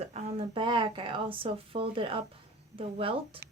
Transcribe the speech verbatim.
On the back, I also folded up the welt